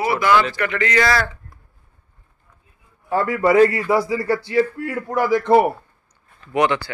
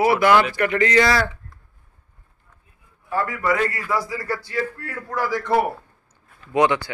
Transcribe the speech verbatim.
वो दांत कटड़ी है, अभी भरेगी, दस दिन कच्ची है, पीड़ पूरा देखो बहुत अच्छा है।